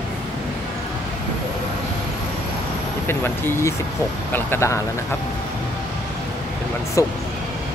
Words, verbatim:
นี่เป็นวันที่ยี่สิบหกกรกฎาคมแล้วนะครับเป็นวันศุกร์